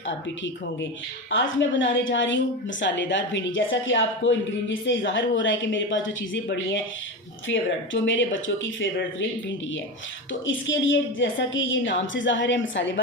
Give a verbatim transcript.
आप भी ठीक होंगे। आज मैं बनाने जा रही हूँ मसालेदार भिंडी। जैसा कि आपको इंग्रेडिएंट से ज़ाहिर हो रहा है कि मेरे पास जो चीज़ें पड़ी हैं फेवरेट, जो मेरे बच्चों की फेवरेट भिंडी है। तो इसके लिए जैसा कि ये नाम से ज़ाहिर है मसालेदार